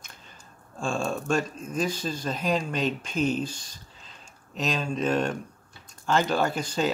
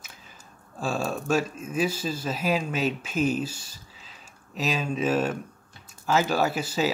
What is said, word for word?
Uh, but this is a handmade piece, and uh, I, like I say,